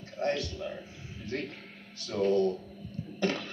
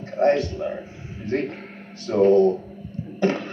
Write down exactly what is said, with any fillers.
Chrysler, you see? So